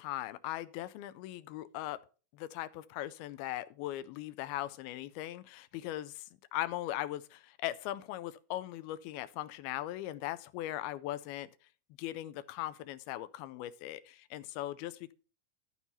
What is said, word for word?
time. I definitely grew up the type of person that would leave the house in anything because I'm only I was at some point was only looking at functionality, and that's where I wasn't getting the confidence that would come with it. And so just be